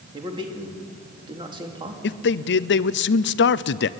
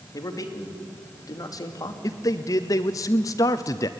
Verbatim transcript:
They were beaten. It did not seem possible. If they did, they would soon starve to death.